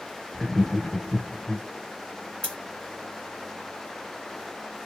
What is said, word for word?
(no speech)